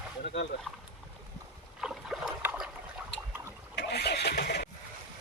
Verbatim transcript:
(no speech)